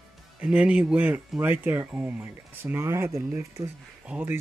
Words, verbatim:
And then he went right there. Oh my God. So now I had to lift this, all these